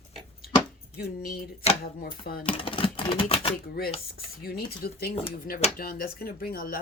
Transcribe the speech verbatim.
You need to have more fun. You need to take risks. You need to do things you've never done. That's going to bring a lot